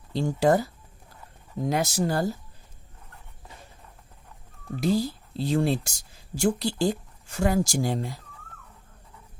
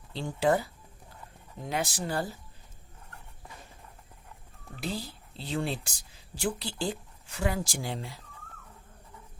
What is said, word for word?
International D units, जो कि एक फ्रेंच नेम है।